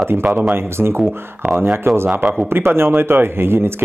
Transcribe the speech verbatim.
a tým pádom aj vzniku nejakého zápachu. Prípadne ono je to aj hygienické